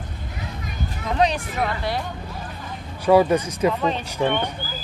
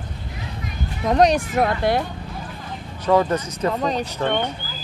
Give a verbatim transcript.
Kamu istro ate? So, das ist der Fruchtstand.